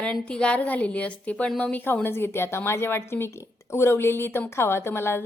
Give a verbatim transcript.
कारण ती गार झालेली असते. पण मग मी खाऊनच घेते. आता माझ्या वाटची मी उरवलेली तर खावा तर मला